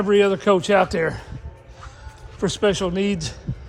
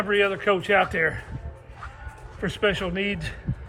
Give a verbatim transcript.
every other coach out there for special needs.